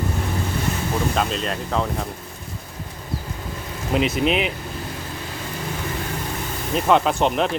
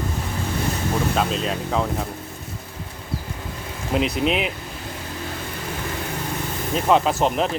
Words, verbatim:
ปูดำๆเหลี่ยๆที่เก่านะครับมื้อนี้สิมีมีทอดปลาส้มเด้อพี่